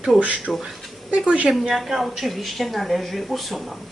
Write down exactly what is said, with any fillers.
tłuszczu. Tego ziemniaka oczywiście należy usunąć.